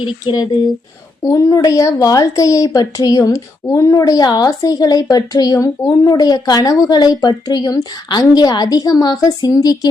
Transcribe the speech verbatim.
இருக்கிறது. உன்னுடைய வாழ்க்கையை பற்றியும் உன்னுடைய ஆசைகளை பற்றியும் உன்னுடைய கனவுகளை பற்றியும் அங்கே அதிகமாக சிந்திக்க